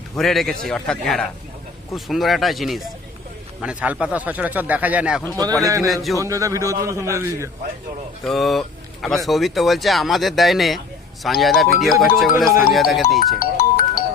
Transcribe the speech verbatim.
ধরে রেখেছে, অর্থাৎ ঘেরা। খুব সুন্দর একটা জিনিস, মানে শালপাতা সচরাচর দেখা যায় না, এখন তো পলিথিনের যুগ। তো আবার সৌভিক তো বলছে আমাদের দেয় নে, সঞ্জয় দা ভিডিও করছে বলে সঞ্জয় দাকে দিয়েছে।